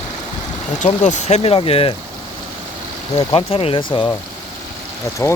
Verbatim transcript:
좀 더 세밀하게 관찰을 해서 좋은